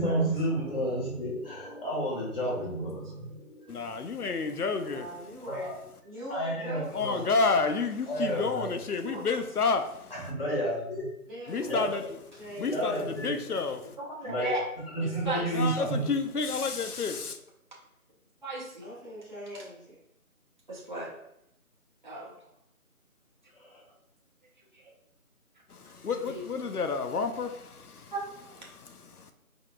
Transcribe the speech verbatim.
Sounds good because I wasn't joking, bro. Nah, you ain't joking. Nah, you were. You ain't joking. Oh God, you you keep going and shit. We been stopped. No, yeah. We started. We started the big show. It's spicy. Nah, that's a cute pig. I like that pig. Spicy. Nothing changed. Let's play. Oh. What what what is that? A romper?